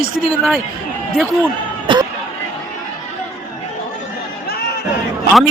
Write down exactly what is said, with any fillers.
পরিস্থিতিতে নাই দেখুন। আমি